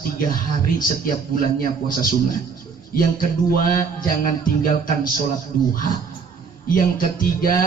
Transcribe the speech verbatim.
tiga hari setiap bulannya puasa sunnah. Yang kedua, jangan tinggalkan sholat duha. Yang ketiga,